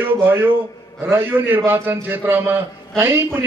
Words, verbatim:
भयो र यो निर्वाचन क्षेत्रमा कहीँ पनि